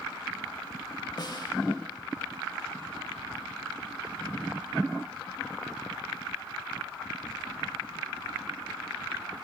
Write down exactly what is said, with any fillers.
(no speech)